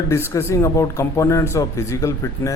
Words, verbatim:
Discussing about components of physical fitness.